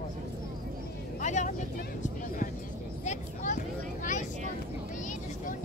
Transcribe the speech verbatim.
Alle haben wir Glückwunsch wieder. sechs Euro für drei Stunden, für jede Stunde.